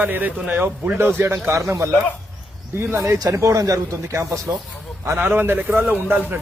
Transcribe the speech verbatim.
ఏదైతే ఉన్నాయో బుల్డోజ్ చేయడం కారణం వల్ల డీల్ అనేది చనిపోవడం జరుగుతుంది క్యాంపస్ లో. ఆ నాలుగు వందల ఎకరాల్లో ఉండాల్సిన